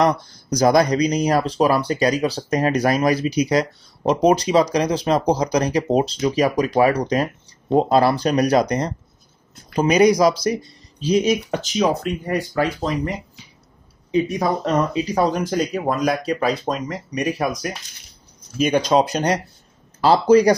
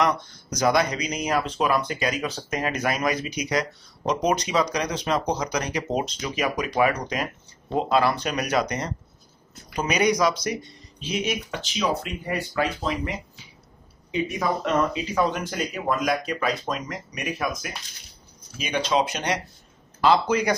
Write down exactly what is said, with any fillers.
ज़्यादा हैवी नहीं है, आप इसको आराम से कैरी कर सकते हैं, डिज़ाइन वाइज भी ठीक है। और पोर्ट्स की बात करें तो इसमें आपको हर तरह के पोर्ट्स जो कि आपको रिक्वायर्ड होते हैं वो आराम से मिल जाते हैं। तो मेरे हिसाब से ये एक अच्छी ऑफरिंग है इस प्राइस पॉइंट में, एटी थाउजेंड से लेके वन लाख के प्राइस पॉइंट में मेरे ख्याल से ये एक अच्छा ऑप्शन है। आपको एक